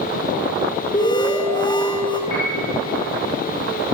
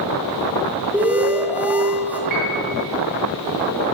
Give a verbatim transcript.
(no speech)